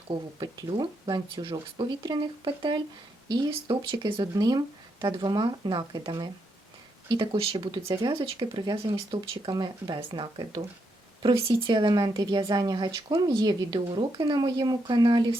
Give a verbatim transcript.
петлю, ланцюжок з повітряних петель і стовпчики з одним та двома накидами. І також ще будуть зав'язочки, пров'язані стовпчиками без накиду. Про всі ці елементи в'язання гачком є відеоуроки на моєму каналі.